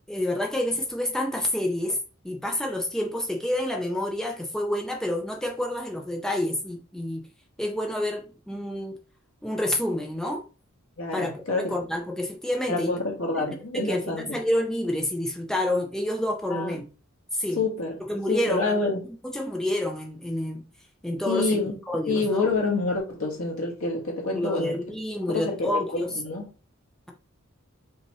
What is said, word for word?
eh, de verdad que hay veces tú ves tantas series y pasan los tiempos, te queda en la memoria que fue buena, pero no te acuerdas de los detalles y, y es bueno ver un, un resumen, ¿no? Para Claro, poder claro, recordar, porque efectivamente, para yo poder recordar, de es que al final verdad. salieron libres y disfrutaron, ellos dos por lo Ah, menos, sí, súper, porque súper. murieron, Ah, bueno. muchos murieron en, en, en- en todos los Sí, sí, episodios, hubo ¿no? varios muertos, entre el que, el que te cuento, Murió bueno, que Berlín, murió toda esa película, todos, ¿no?